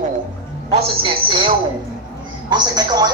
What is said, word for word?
Você esqueceu? Você quer que eu